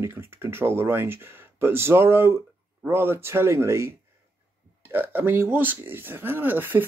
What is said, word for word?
you can control the range. But Zorro, rather tellingly, I mean, he was around about the fifth